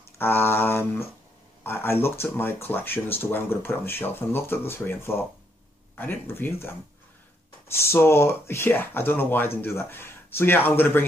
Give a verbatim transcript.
Um, I, I looked at my collection as to where I'm going to put it on the shelf, and looked at the three and thought, I didn't review them. So, yeah, I don't know why I didn't do that. So, yeah, I'm going to bring